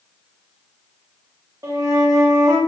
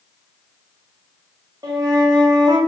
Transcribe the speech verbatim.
(no speech)